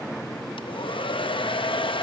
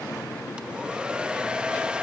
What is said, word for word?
(no speech)